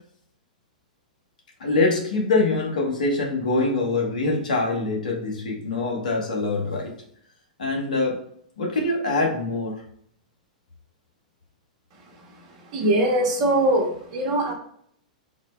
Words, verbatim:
Let's keep the human conversation going over real child later this week. No avatars allowed, right? And uh, what can you add more? Yes, so you know